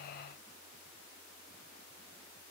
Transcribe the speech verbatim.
(no speech)